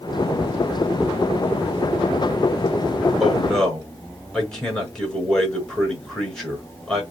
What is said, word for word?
Oh no, I cannot give away the pretty creature. I,